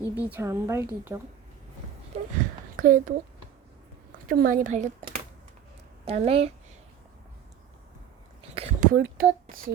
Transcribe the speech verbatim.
입이 잘 안 발리죠? 그래도 좀 많이 발렸다. 그다음에 그 볼터치